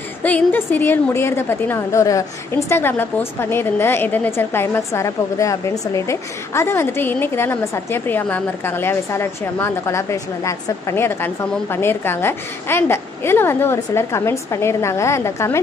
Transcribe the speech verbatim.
So இந்த serial முடியறதை பற்றி நான் வந்து ஒரு இன்ஸ்டாகிராமில் போஸ்ட் பண்ணியிருந்தேன், எதிர்நீச்சல் கிளைமேக்ஸ் வரப்போகுது அப்படின்னு சொல்லிட்டு. அதை வந்துட்டு இன்றைக்கி தான் நம்ம சத்யபிரியா மேம் இருக்காங்க இல்லையா, விசாலாட்சி அம்மா, அந்த கொலாபரேஷன் வந்து அக்செப்ட் பண்ணி அதை கன்ஃபார்மும் பண்ணியிருக்காங்க. அண்ட் இதில் வந்து ஒரு சிலர் கமெண்ட்ஸ் பண்ணியிருந்தாங்க. அந்த கமெண்ட்